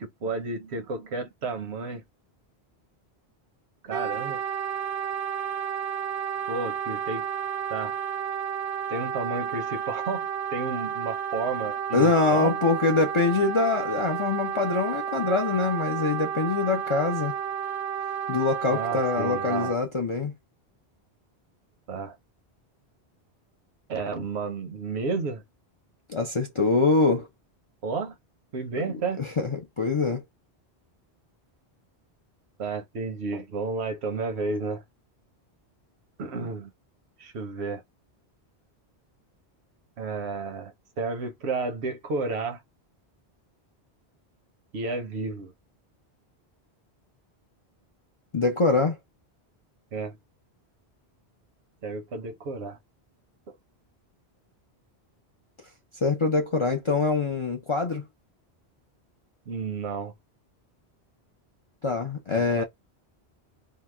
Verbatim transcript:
que pode ter qualquer tamanho. Caramba. Pô, aqui tem... Tá. Tem um tamanho principal? Tem uma forma? Não, porque depende da... A forma padrão é quadrada, né? Mas aí depende da casa. Do local que Ah, tá sim, tá. localizado também. Tá. É uma mesa? Acertou. Ó, fui bem até. Pois é. Tá, entendi. Vamos lá, então, minha vez, né? Deixa eu ver. É, serve pra decorar e é vivo. Decorar. É, serve pra decorar. Serve pra decorar. Então é um quadro? Não. Tá. É,